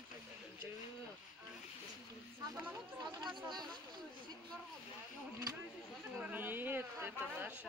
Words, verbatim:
Нет, это наша.